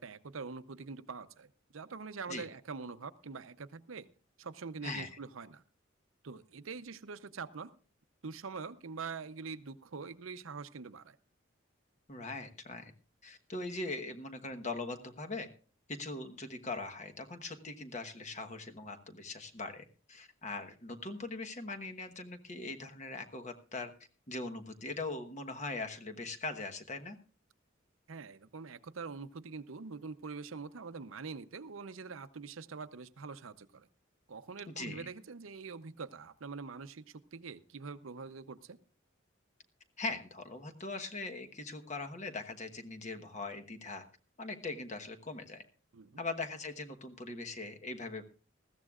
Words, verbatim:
একটা একতার অনুভূতি কিন্তু পাওয়া যায়। যা তখন এই যে জি। আমাদের একা মনোভাব কিংবা একা থাকলে সবসময় কিন্তু এই হ্যাঁ, জিনিসগুলো হয় না। তো এতেই যে শুধু আসলে চাপ নয়, দুঃসময়েও কিংবা এগুলি দুঃখ এগুলোই সাহস কিন্তু বাড়ায়। Right, right. তো এই যে মনে করেন দলবদ্ধভাবে কিছু যদি করা হয়, তখন সত্যিই কিন্তু আসলে সাহস এবং আত্মবিশ্বাস বাড়ে। আর নতুন পরিবেশে মানিয়ে নেওয়ার জন্য কি এই ধরনের একগত্তার যে অনুভূতি, এটাও মনে হয় আসলে বেশ কাজে আসে, তাই না? হ্যাঁ, এরকম একতার অনুভূতি কিন্তু নতুন পরিবেশের মধ্যে আমাদের মানিয়ে নিতে ও নিজেদের আত্মবিশ্বাসটা বাড়তে বেশ ভালো সাহায্য করে। কখনো এরকম জি। ভেবে দেখেছেন যে এই অভিজ্ঞতা আপনার মানে মানসিক শক্তিকে কিভাবে প্রভাবিত করছে? হ্যাঁ, দলবদ্ধ আসলে কিছু করা হলে দেখা যায় যে নিজের ভয়, দ্বিধা অনেকটাই কিন্তু আসলে কমে যায়। হুম। আবার দেখা যায় যে নতুন পরিবেশে এইভাবে